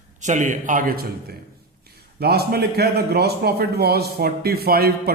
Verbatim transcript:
चलिए आगे चलते हैं। लास्ट में लिखा है द ग्रॉस प्रॉफिट वाज पैंतालीस